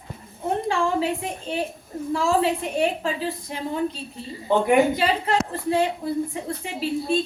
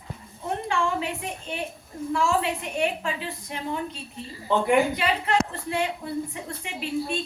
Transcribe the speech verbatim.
उन नाव में से एक नाव में से एक पर जो शमौन की थी, okay. चढ़कर उसने उनसे उससे विनती